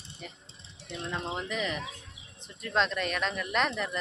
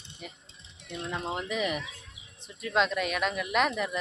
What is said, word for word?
நம்ம வந்து சுற்றி பார்க்குற இடங்கள்ல இந்த